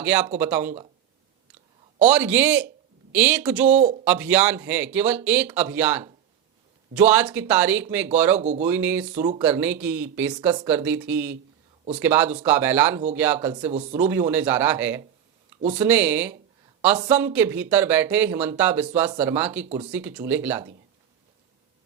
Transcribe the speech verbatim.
आगे आपको बताऊंगा। और ये एक जो अभियान है, केवल एक अभियान जो आज की तारीख में गौरव गोगोई ने शुरू करने की पेशकश कर दी थी, उसके बाद उसका अब ऐलान हो गया, कल से वो शुरू भी होने जा रहा है। उसने असम के भीतर बैठे हिमंता बिस्वा शर्मा की कुर्सी की चूल्हे हिला दी हैं।